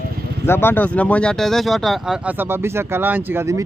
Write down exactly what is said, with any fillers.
za bundles na mwenye atawezeshwa hata asababisha kalanchi kadhimiti